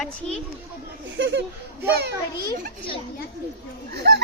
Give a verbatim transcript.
પછી